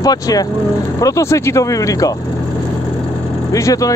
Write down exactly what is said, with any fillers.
Opačně, proto se ti to vyvlíká. Víš, že to